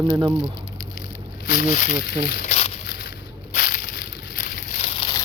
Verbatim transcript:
সামনে নামবো, বুঝতে পারছি না।